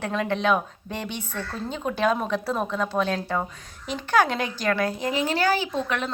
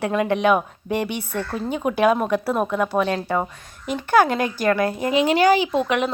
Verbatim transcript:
മുഖത്തുങ്ങളുണ്ടല്ലോ babies കുഞ്ഞു കുട്ടികളെ മുഖത്ത് നോക്കുന്ന പോലെ കേട്ടോ. എനിക്ക് അങ്ങനെയൊക്കെയാണ്. എങ്ങനെയാണ് ഈ പൂക്കളിൽ